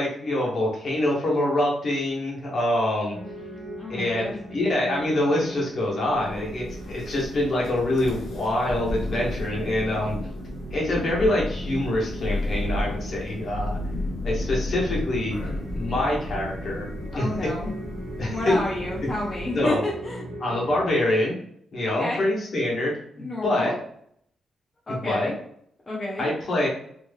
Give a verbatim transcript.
like, you know, a volcano from erupting. Um, and yeah, I mean, the list just goes on. It's, it's just been like a really wild adventure. And, and um, it's a very like humorous campaign, I would say. Uh, and specifically my character. Oh no. What are you? Tell me. So, I'm a barbarian, you know, okay. Pretty standard. Normal. But, okay. but okay. I play